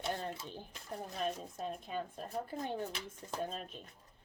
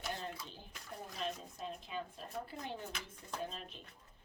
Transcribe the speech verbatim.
energy for the rising sign of Cancer. How can I release this energy?